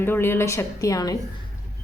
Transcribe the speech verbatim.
എൻ്റെ ഉള്ളിലുള്ള ശക്തിയാണ്.